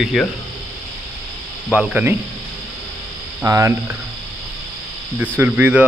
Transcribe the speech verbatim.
Here balcony, and this will be the